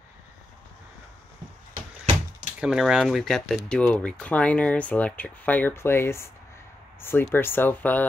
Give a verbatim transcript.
Coming around, we've got the dual recliners, electric fireplace, sleeper sofa.